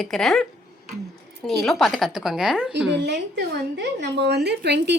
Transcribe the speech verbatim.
இருக்கிறேன், நீங்களும் பார்த்து கற்றுக்கோங்க. இது லென்த்து வந்து நம்ம வந்து டுவெண்ட்டி